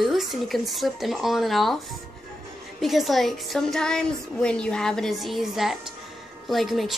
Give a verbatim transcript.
loose and you can slip them on and off. Because like sometimes when you have a disease that like makes